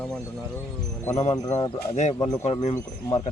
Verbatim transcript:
కొనమంటున్నారు కొనమంటున్నారు అదే వాళ్ళు మేము మార్కెట్